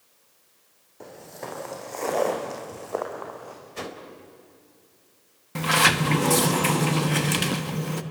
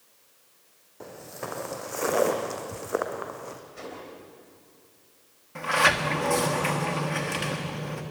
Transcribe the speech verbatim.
(no speech)